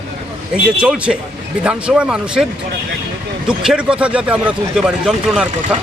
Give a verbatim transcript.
এই যে চলছে বিধানসভায় মানুষের দুঃখের কথা যাতে আমরা তুলতে পারি, যন্ত্রণার কথা,